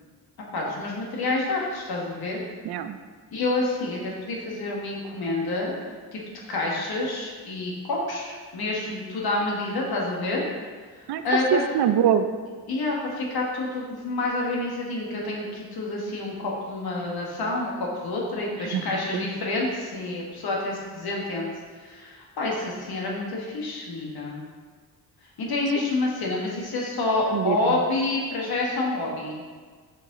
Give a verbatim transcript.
opá, dos meus materiais de arte, estás a ver? Yeah. E eu assim até podia fazer uma encomenda, tipo de caixas e copos, mesmo tudo à medida, estás a ver? Ai, faço isso na boa. E yeah, para ficar tudo mais organizadinho, que eu tenho aqui tudo assim, um copo de uma nação, um copo de outra, e depois caixas diferentes e a pessoa até se desentende. Pá, isso assim era muito fixe, amiga. Então existe uma cena, mas isso é só um hobby, para já é só um hobby.